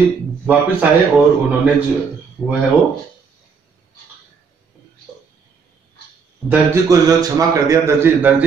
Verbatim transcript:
वापस आए और उन्होंने जो वो है वो दर्जी को जो क्षमा कर दिया। दर्जी दर्जी